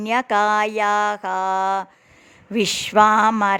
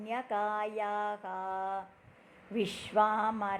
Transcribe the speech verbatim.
ನ್ಯಕಾಯಾಃ ವಿಶ್ವಾಮರ